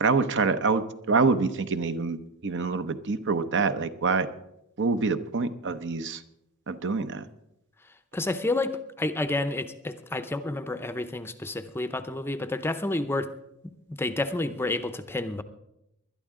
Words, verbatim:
But I would try to, I would, I would be thinking even, even a little bit deeper with that. Like, why, what would be the point of these, of doing that? Because I feel like, I, again, it's, it's, I don't remember everything specifically about the movie, but they're definitely were, they definitely were able to pin